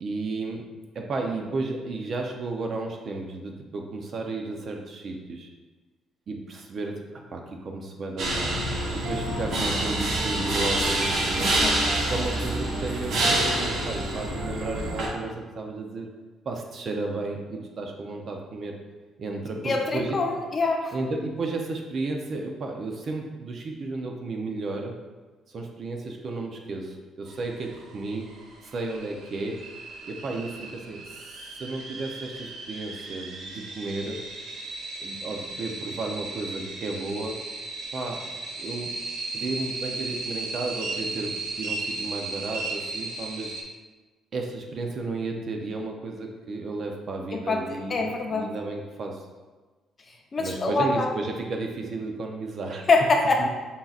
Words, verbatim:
E, epá, e depois e já chegou agora há uns tempos de, tipo, eu começar a ir a certos sítios e perceber, tipo: "Epá, aqui come-se bué da bem", e depois ficar com aquele estilo ao pá, isto é uma coisa que tem mesmo, pá, e faz-me lembrar aquela conversa que estavas a dizer, pá, se te cheira bem e tu estás com vontade de comer, entra, porque Entra e depois come, yeah. entra e depois essa experiência, epá, eu sempre dos sítios onde eu comi melhor, são experiências que eu não me esqueço. Eu sei o que é que comi, sei onde é que é, epá, e eu sinto assim, se eu não tivesse esta experiência de comer, ou de querer provar uma coisa que é boa, pá, eu podia muito bem ter ido comer em casa ou podia ter ido a um sítio mais barato, assim, pá, mas esta experiência eu não ia ter e é uma coisa que eu levo para a vida Epá, te é e verdade. ainda bem que faço. Mas Mas depois lá é isso, depois já está. fica difícil de economizar.